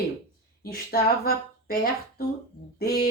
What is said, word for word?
estava perto de